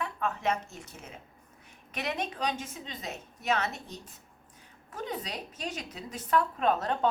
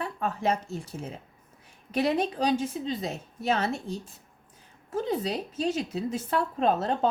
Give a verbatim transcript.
ahlak ilkeleri. Gelenek öncesi düzey yani it. Bu düzey Piaget'in dışsal kurallara bağlı